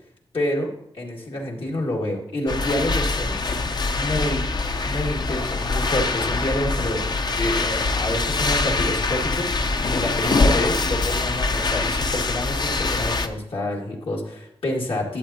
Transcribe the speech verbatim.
pero en el cine argentino lo veo. Y los diálogos son muy, muy intensos, muy fuertes. Son diálogos que a veces son capiloscópicos, como la película de Loco Mama, o sea, esos personajes son personajes nostálgicos, pensativos.